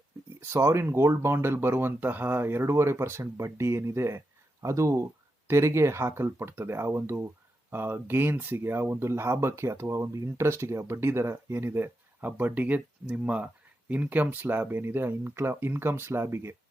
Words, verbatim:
Sovereign gold ಬಾಂಡಲ್ಲಿ ಬರುವಂತಹ ಎರಡೂವರೆ percent ಬಡ್ಡಿ ಏನಿದೆ ಅದು ತೆರಿಗೆ ಹಾಕಲ್ಪಡ್ತದೆ. ಆ ಒಂದು ಗೇನ್ಸಿಗೆ, ಆ ಒಂದು ಲಾಭಕ್ಕೆ ಅಥವಾ ಒಂದು ಇಂಟ್ರೆಸ್ಟ್ಗೆ, ಆ ಬಡ್ಡಿ ದರ ಏನಿದೆ ಆ ಬಡ್ಡಿಗೆ ನಿಮ್ಮ ಇನ್ಕಮ್ ಸ್ಲ್ಯಾಬ್ ಏನಿದೆ ಆ ಇನ್ಕ್ಲ ಇನ್ಕಮ್ ಸ್ಲ್ಯಾಬಿಗೆ